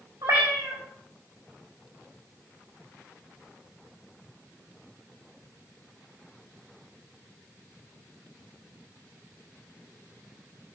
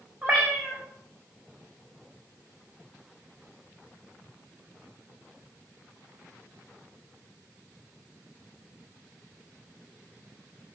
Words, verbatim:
(no speech)